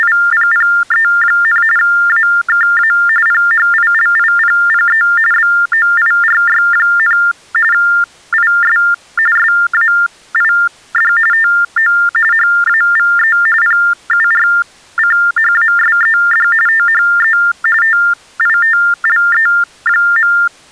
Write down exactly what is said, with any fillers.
(no speech)